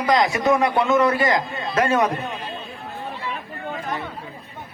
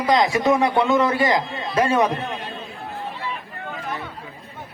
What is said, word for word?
ಸಿದ್ದಣ್ಣ ಕೊಣ್ಣೂರ್ ಅವರಿಗೆ ಧನ್ಯವಾದಗಳು.